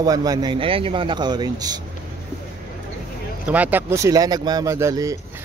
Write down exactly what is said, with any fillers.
one one nine. Ayan yung mga naka-orange. Tumatakbo sila, nagmamadali.